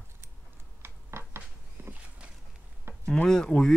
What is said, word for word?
오늘 오 위